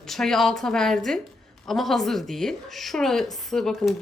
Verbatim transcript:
Çayı alta verdi ama hazır değil. Şurası bakın